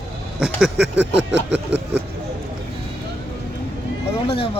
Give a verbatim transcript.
അതുകൊണ്ട് ഞാൻ